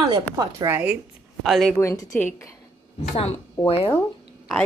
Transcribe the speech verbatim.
On your pot, right? Are you going to take some oil?